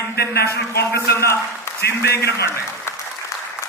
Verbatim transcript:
Indian national Congress എന്ന ചിന്തയെങ്കിലും വേണ്ടേ?